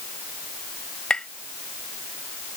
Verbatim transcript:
(no speech)